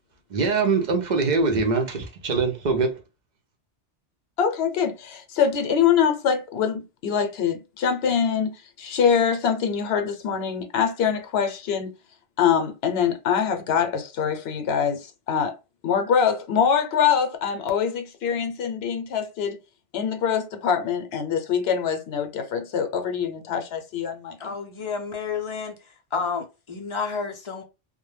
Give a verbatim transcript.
Yeah, I'm I'm fully here with you, man. Just chilling. It's all good. Okay, good. So did anyone else like, would you like to jump in, share something you heard this morning, ask Darren a question? Um, and then I have got a story for you guys. Uh, more growth, more growth. I'm always experiencing being tested in the growth department, and this weekend was no different. So over to you, Natasha. I see you on mic. Oh yeah, Marilyn. Um, you know, I heard some